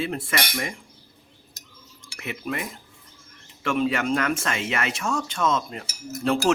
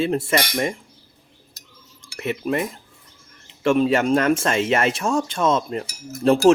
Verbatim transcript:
นี่มันแซ่บไหมเผ็ดไหมต้มยำน้ำใสยายชอบชอบเนี่ยน้องพูด